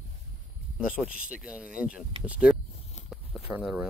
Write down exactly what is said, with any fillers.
And that's what you stick down in the engine. It's different. I'll turn that around.